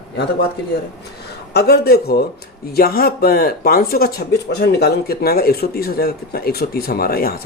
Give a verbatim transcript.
यहाँ तक बात क्लियर है। अगर देखो यहाँ पाँच सौ का छब्बीस परसेंट निकालेंगे कितना आएगा, एक सौ तीस आ जाएगा। कितना, एक सौ तीस हमारा यहाँ